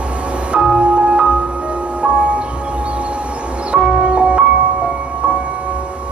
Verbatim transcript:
(no speech)